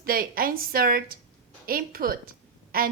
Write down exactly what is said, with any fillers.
the answered input